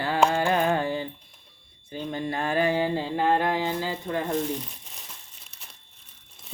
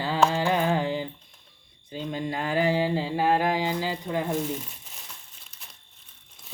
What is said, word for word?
नारायण श्रीमन नारायण नारायण। थोड़ा हल्दी